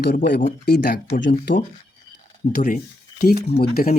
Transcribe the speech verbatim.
ধরবো এবং এই দাগ পর্যন্ত ধরে ঠিক মধ্যখানে